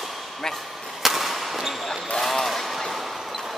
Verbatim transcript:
Mẹ.